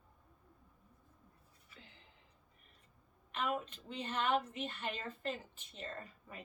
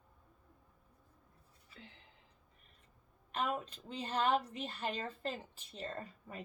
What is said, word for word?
Out, we have the Hierophant here, my